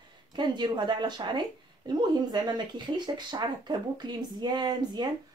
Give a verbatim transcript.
كنديروا هذا على شعري. المهم زعما ما كيخليش داك الشعر هكا بوكلي مزيان مزيان